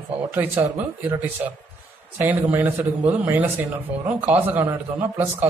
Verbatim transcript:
ஒற்றை சார்பு இரட்டை சார்பு. சைனுக்கு மைனஸ் எடுக்கும்போது மைனஸ் சைன் ஆல்ஃபா வரும். காசுக்கான எடுத்தோம்னா பிளஸ் காஸ்